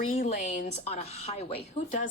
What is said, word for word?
three lanes on a highway. Who does